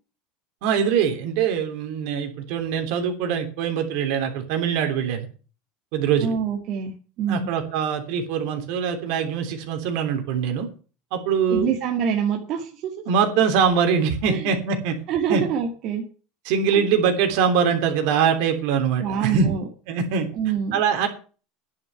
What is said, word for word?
ఆ! ఎదురయ్యాయి. అంటే హ్మ్, ఇప్పుడు చూడండి నేను చదువుకోవడానికి కోయంబత్తూర్ వెళ్ళాను. అక్కడ తమిళనాడు వెళ్ళాను కొద్ది రోజులు. ఓహ్! ఓకే. హ్మ్. అక్కడ ఒక మూడు, నాలుగు మంత్స్ లేకపోతే మాక్సిమం ఆరు మంత్స్ ఉన్నాననుకోండి నేను. అప్పుడు ఇడ్లీ సాంబారేనా మొత్తం? మొత్తం sambar idli okay. Single idli bucket sambar అంటారు కదా! ఆ టైప్‌లో అనమాట. వామ్మో! హ్మ్. అలా